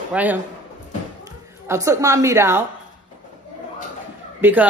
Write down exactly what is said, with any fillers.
right here. I took my meat out because